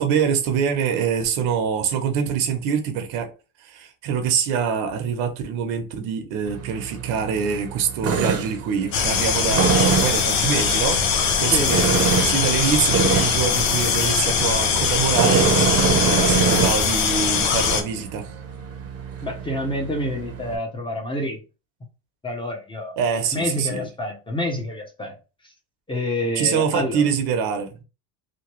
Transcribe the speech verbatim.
Sto bene, sto bene e sono, sono contento di sentirti perché credo che sia arrivato il momento di eh, pianificare questo viaggio di cui parliamo da ormai da tanti mesi, no? Penso che sin dall'inizio, dal primo giorno in cui abbiamo iniziato a collaborare, eh, si parlava di, di fare una visita. Beh, finalmente mi venite a trovare a Madrid. Allora, io Eh sì, sì, mesi che vi sì, aspetto, mesi che vi aspetto. ci E siamo fatti allora, desiderare.